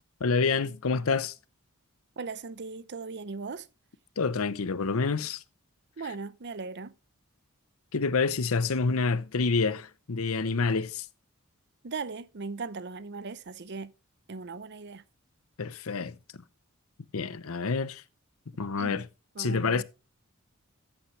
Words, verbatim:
Hola, bien, ¿cómo estás? Hola Santi, ¿todo bien y vos? Todo tranquilo, por lo menos. Bueno, me alegra. ¿Qué te parece si hacemos una trivia de animales? Dale, me encantan los animales, así que es una buena idea. Perfecto. Bien, a ver. Vamos a ver. Si te Vamos a ver. parece.